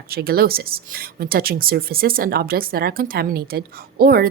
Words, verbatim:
shigellosis when touching surfaces and objects that are contaminated or